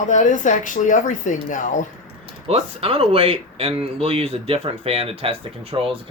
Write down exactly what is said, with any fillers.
That is actually everything now. Well, let's, I'm going to wait, and we'll use a different fan to test the controls.